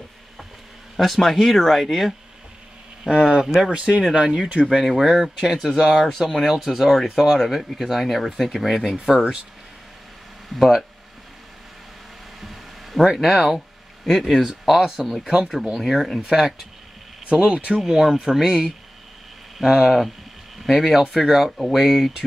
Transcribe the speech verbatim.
That's my heater idea. Uh, I've never seen it on YouTube anywhere. Chances are someone else has already thought of it, because I never think of anything first. But right now, it is awesomely comfortable in here. In fact, it's a little too warm for me. Uh, maybe I'll figure out a way to